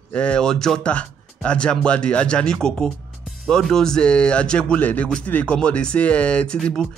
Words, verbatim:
uh, Ojota, Ajambade, Ajani Koko, all those uh, Ajegbule, they go still they come out, they say uh, Tinubu,